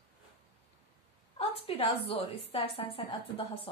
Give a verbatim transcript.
At biraz zor. İstersen sen atı daha sonra